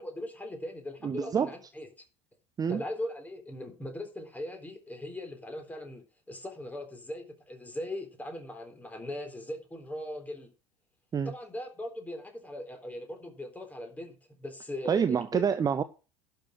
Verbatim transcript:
ما قداموش حل تاني، ده الحمد لله اصلا بالظبط. عنده بيت. فاللي عايز اقول عليه ان مدرسه الحياه دي هي اللي بتعلمك فعلا الصح من الغلط، ازاي تت... ازاي تتعامل مع مع الناس، ازاي تكون راجل. مم. طبعا ده برضو بينعكس على، يعني برضو بينطبق على البنت، بس طيب ما هو كده، ما هو